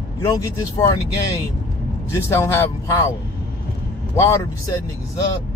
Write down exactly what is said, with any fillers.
You don't get this far in the game just don't having power. Wilder be setting niggas up.